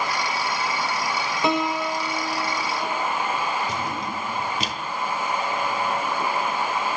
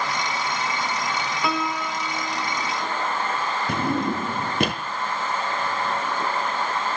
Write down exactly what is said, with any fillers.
(no speech)